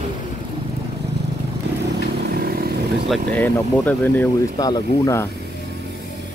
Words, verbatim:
So this is like the end of Monteverde Vista Laguna.